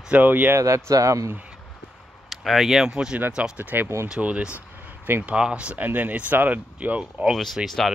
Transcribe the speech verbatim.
So yeah, that's um uh, yeah, unfortunately that's off the table until this thing passed. And then it started, you know, obviously started